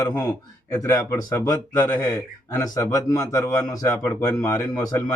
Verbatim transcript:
હું એટલે આપણે સબત રહે અને સબતમાં તરવાનું છે. આપણે કોઈને મારીને મુસલમાન